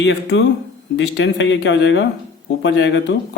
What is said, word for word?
D F two distance five क्या हो जाएगा, ऊपर जाएगा तो